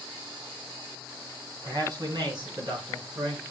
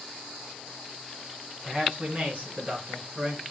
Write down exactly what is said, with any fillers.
Perhaps we may, said the doctor, for